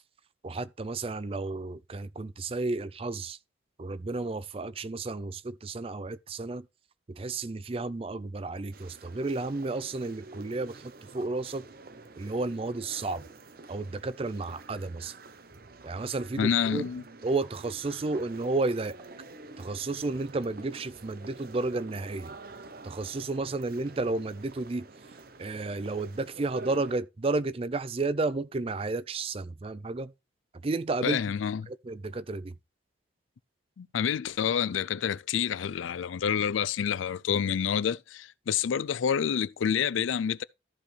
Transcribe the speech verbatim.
وحتى مثلا لو كان كنت سيء الحظ وربنا ما وفقكش مثلا وسقطت سنه او عدت سنه، بتحس ان في هم اكبر عليك يا اسطى، غير الهم اصلا اللي الكليه بتحط فوق راسك، اللي هو المواد الصعبه او الدكاتره المعقده مثلا. يعني مثلا في دكتور انا هو تخصصه ان هو يضايقك، تخصصه ان انت ما تجيبش في مادته الدرجه النهائيه، تخصصه مثلا ان انت لو مادته دي آه، لو اداك فيها درجه درجه نجاح زياده ممكن ما يعيدكش السنه. فاهم حاجه؟ اكيد انت قابلت فاهم اه. حاجات من الدكاتره دي. قابلت اه دكاترة كتير على على مدار الأربع سنين اللي حضرتهم من النوع ده. بس برضه حوار الكلية بعيد عن بيتك